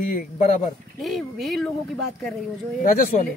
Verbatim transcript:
बराबर नहीं, ये लोगों की बात कर रही हूँ जो राजस्व वाले